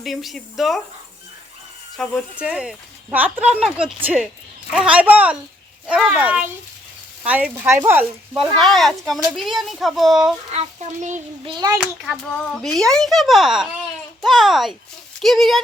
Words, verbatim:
ডিম সিদ্ধ সব হচ্ছে, ভাত রান্না করছে। হাই বল, এ ভাই হাই ভাই বল বল হাই। আজকে আমরা বিরিয়ানি খাবো। আজকে আমি বিরিয়ানি খাবো। বিরিয়ানি খাবা? তাই কি বিরিয়ানি?